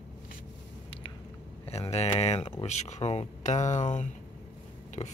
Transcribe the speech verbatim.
And then we scroll down